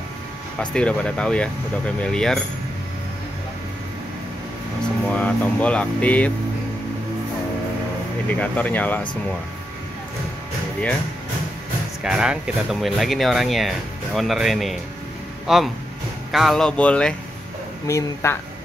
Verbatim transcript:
pasti udah pada tahu ya, udah familiar. Semua tombol aktif, indikator nyala semua. Ini dia. Sekarang kita temuin lagi nih orangnya, ownernya nih. Om, kalau boleh minta